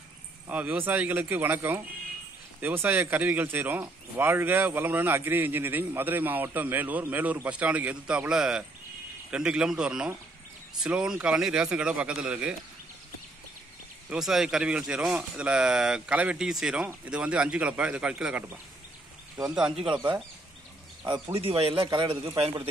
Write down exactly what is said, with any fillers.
விவசாயிகளுக்கு வணக்கம். விவசாய கருவிகள் செய்கிறோம். வாழ்க வளமுடன் அக்ரி இன்ஜினியரிங், மதுரை மாவட்டம் மேலூர். மேலூர் பஸ் ஸ்டாண்டுக்கு எதிர்த்தாப்புல ரெண்டு கிலோமீட்டர் வரணும். சிலோன் காலனி ரேஷன் கடை பக்கத்தில் இருக்குது. விவசாய கருவிகள் செய்கிறோம். இதில் களைவெட்டி செய்கிறோம். இது வந்து அஞ்சு கலப்பை. இது கீழே காட்டுப்பா. இது வந்து அஞ்சு கலப்பை. புழுதி வயலில் களை எடுத்துக்கு பயன்படுத்தி